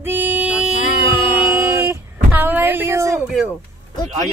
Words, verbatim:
The, how are you?